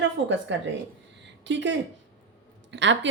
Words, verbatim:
Focus कर रहे हैं, ठीक है। आपके